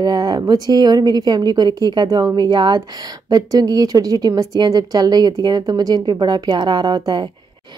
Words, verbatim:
मुझे और मेरी फैमिली को रखिएगा दुआओं में याद। बच्चों की ये छोटी छोटी मस्तियाँ जब चल रही होती हैं ना तो मुझे इन पे बड़ा प्यार आ रहा होता है।